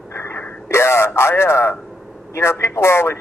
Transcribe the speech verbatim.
Yeah, I, uh, you know, people always